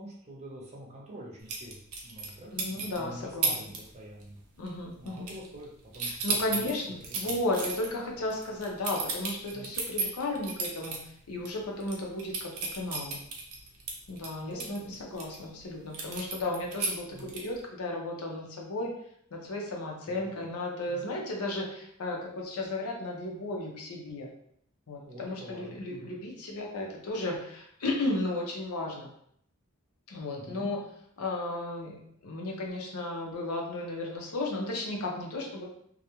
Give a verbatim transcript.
что вот этот самоконтроль очень сильный. Да? Ну да, согласна. Угу. А стоит потом... Ну конечно, вот, я только хотела сказать, да, потому что это все привыкали мы к этому, и уже потом это будет как-то каналом. Да, я с вами согласна абсолютно, потому что да, у меня тоже был такой период, когда я работала над собой, над своей самооценкой, над, э, знаете, даже, э, как вот сейчас говорят, над любовью к себе. Вот, потому Вот, что лю- да. лю- Мгм. любить себя это тоже, ну, очень важно. Вот, Мгм. но а, мне, конечно, было одной, наверное, сложно, ну, точнее, как, не то, чтобы